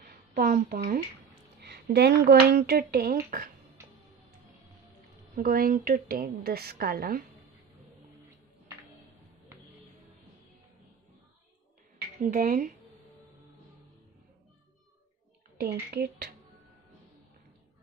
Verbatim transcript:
pom-pom. Then going to take going to take this color. Then take it